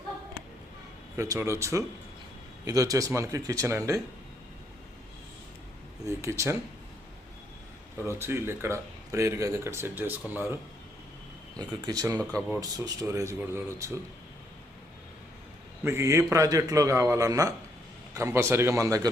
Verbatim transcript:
ఇక్కడ చూడవచ్చు, ఇది వచ్చేసి మనకి కిచెన్ అండి. ఇది కిచెన్ చూడవచ్చు. వీళ్ళు ఇక్కడ ప్రేయర్ గది ఇక్కడ సెట్ చేసుకున్నారు. మీకు కిచెన్లో కబోర్డ్స్, స్టోరేజ్ కూడా చూడవచ్చు. మీకు ఏ ప్రాజెక్ట్లో కావాలన్నా కంపల్సరీగా మన దగ్గర